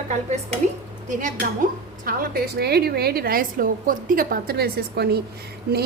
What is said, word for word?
కలిపేసుకొని తినేద్దాము. చాలా టేస్ట్. వేడి వేడి రైస్లో కొద్దిగా పచ్చడి వేసేసుకొని